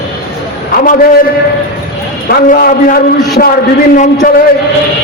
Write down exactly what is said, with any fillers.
আমাদের বাংলা, বিহার, উড়িষ্যার বিভিন্ন অঞ্চলে